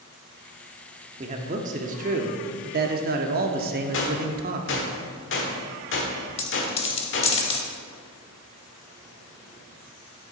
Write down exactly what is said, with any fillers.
We have books, it is true, but that is not at all the same as living talk.